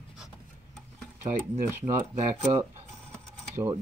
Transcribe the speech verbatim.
Tighten this nut back up so it